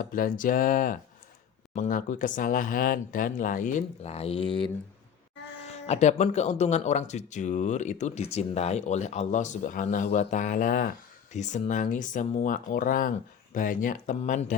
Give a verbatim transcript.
belanja, mengakui kesalahan, dan lain-lain. Adapun keuntungan orang jujur itu dicintai oleh Allah Subhanahu wa Ta'ala, disenangi semua orang, banyak teman dan